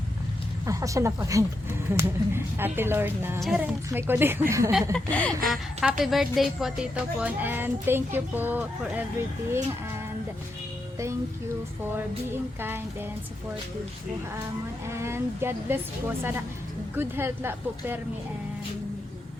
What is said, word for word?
Ah, asya na po. Ate Lorna. Charis, may kode ko. uh, happy birthday po, Tito Pon. And thank you po for everything. And thank you for being kind and supportive po hamon. And God bless po. Sana good health la po, Permi. And